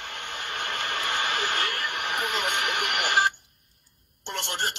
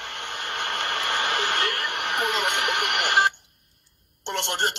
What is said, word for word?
Kó lọ sọ́dẹ̀